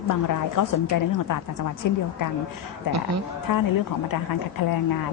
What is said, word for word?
บางรายก็สนใจในเรื่องของตลาดต่างจังหวัดเช่นเดียวกันแต่ถ้าในเรื่องของมาตรการขาดแคลนแรงงาน